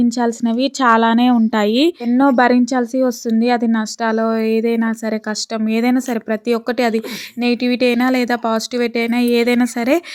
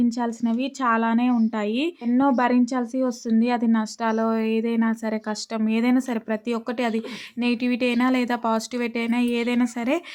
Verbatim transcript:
భరించాల్సినవి చాలానే ఉంటాయి. ఎన్నో భరించాల్సి వస్తుంది. అది నష్టాలు ఏదైనా సరే, కష్టం ఏదైనా సరే, ప్రతి ఒక్కటి అది నెగిటివిటీ అయినా లేదా పాజిటివిటీ అయినా ఏదైనా సరే